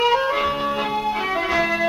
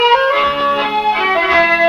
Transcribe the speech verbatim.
(no speech)